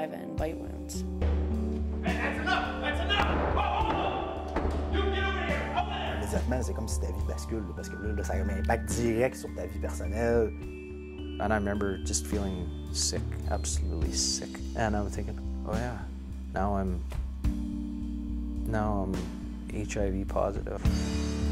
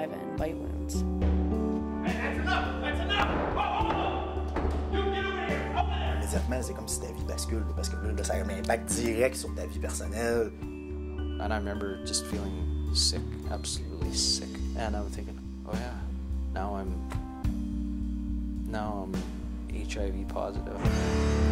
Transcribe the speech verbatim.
and bite wounds. Hey, that's enough! That's enough! Oh, oh, oh. You get over here! Over there! Immédiatement, c'est comme si ta vie bascule, parce que là, ça a un impact direct sur ta vie personnelle. And I remember just feeling sick, absolutely sick. And I'm thinking, oh yeah, now I'm, now I'm H I V positive.